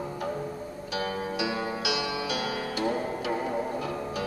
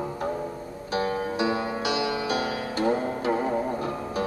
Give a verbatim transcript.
(no speech)